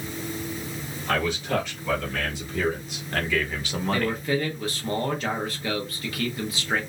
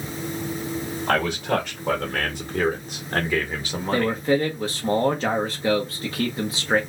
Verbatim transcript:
I was touched by the man's appearance and gave him some money. They were fitted with small gyroscopes to keep them straight